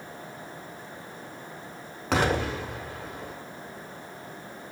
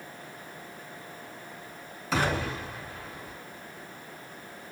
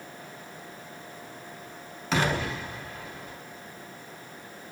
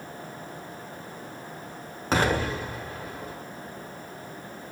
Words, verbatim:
(no speech)